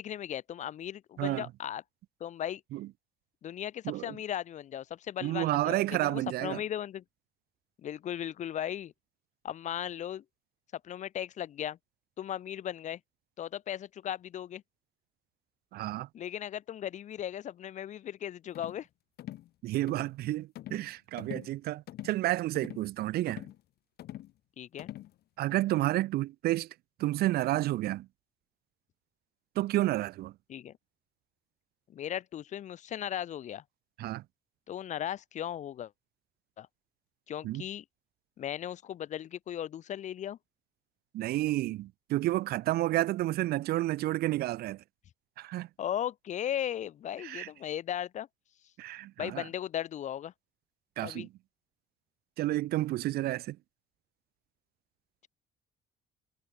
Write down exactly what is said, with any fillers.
देखने में क्या है, तुम अमीर बन जाओ, हाँ आ, तुम भाई दुनिया के सबसे अमीर आदमी बन जाओ, सबसे बलवान बन मुहावरा जाओ, ही लेकिन खराब वो बन सपनों में जाएगा। ही तो बन सक- बिल्कुल बिल्कुल भाई। अब मान लो सपनों में टैक्स लग गया, तुम अमीर बन गए, तो तो पैसा चुका भी दोगे, हाँ लेकिन अगर तुम गरीब ही रह गए सपने में भी, फिर कैसे चुकाओगे? ये बात भी है। काफी अजीब था। चल मैं तुमसे एक पूछता हूँ, ठीक है। ठीक है। अगर तुम्हारे टूथपेस्ट तुमसे नाराज हो गया तो क्यों नाराज हुआ? ठीक है, मेरा टूसवे मुझसे नाराज हो गया, हाँ। तो वो नाराज क्यों होगा? हम्म, क्योंकि मैंने उसको बदल के कोई और दूसरा ले लिया हो। नहीं, क्योंकि वो खत्म हो गया था, तुम उसे नचोड़ नचोड़ के निकाल रहे थे। ओके भाई, ये तो मजेदार था। भाई हाँ, बंदे को दर्द हुआ होगा काफी। अभी। चलो एक तुम पूछो जरा ऐसे।